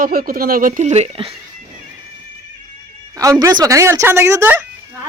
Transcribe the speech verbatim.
ಹೋಗಿ ಕುತ್ಕೊಂಡ ಗೊತ್ತಿಲ್ರಿ ಅವ್ನು ಬೀಳ್ಸ್ಬೇಕ ನೀನು ಅಲ್ಲಿ ಚಂದಾಗಿದ್ದು